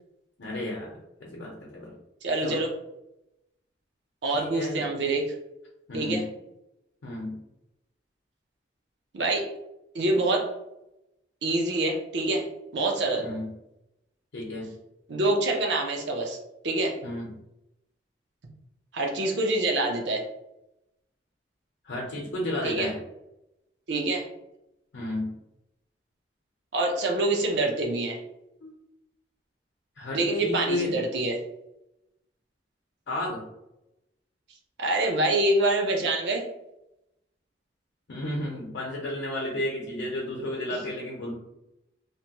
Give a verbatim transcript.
अरे यार ऐसी बात करते भाई। चलो चलो, चलो, और ठीक है। पूछते हैं हम फिर एक। ठीक है हम्म। हम्म। भाई, ये बहुत इजी है, ठीक है, बहुत सरल। हम्म। ठीक है। दो अक्षर का नाम है इसका बस। ठीक है। हम्म। हर चीज को जो जला देता है। हर चीज को जला ठीक देता है। है। ठीक है। हम्म। और सब लोग इससे डरते भी हैं, हर लेकिन ये चीज को पानी से ये डरती है। आग। अरे भाई, एक बार में पहचान गए। हम्म, पानी से डलने वाली तो एक ही चीज है जो दूसरों को जलाती है लेकिन खुद